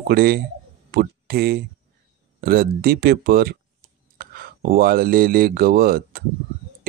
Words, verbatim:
तुकडे, पुठ्ठे, रद्दी पेपर, वाळलेले गवत